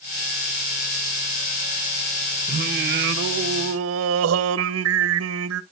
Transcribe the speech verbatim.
(no speech)